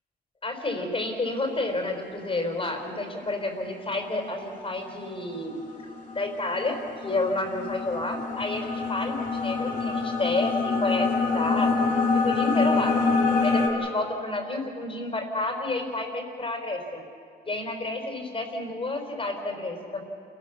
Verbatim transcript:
Assim, tem, tem roteiro, né, do cruzeiro lá. Então, tipo, por exemplo, a gente sai de, a gente sai de, da Itália, que é o navio sai de lá. Aí a gente para em Montenegro, assim, a gente desce, conhece a cidade, fica o dia inteiro lá. Aí depois a gente volta pro navio, fica um dia embarcado e aí vai pra, pra Grécia. E aí na Grécia a gente desce em duas cidades da Grécia.